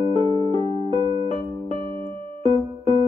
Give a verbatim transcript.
(no speech)